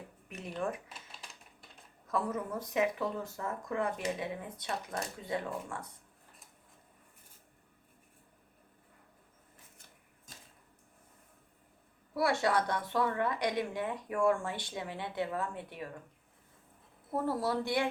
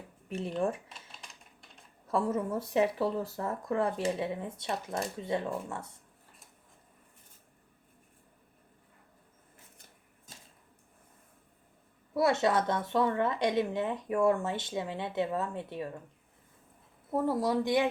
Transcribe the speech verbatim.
biliyor. Hamurumuz sert olursa kurabiyelerimiz çatlar, güzel olmaz. Bu aşamadan sonra elimle yoğurma işlemine devam ediyorum. Unumun diğer